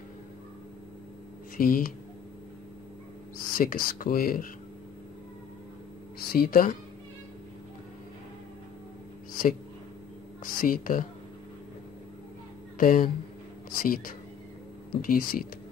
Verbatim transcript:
في six سكوير سيتا six سيتا tan سيتا دي سيتا.